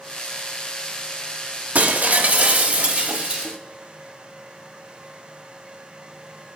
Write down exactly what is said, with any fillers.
(no speech)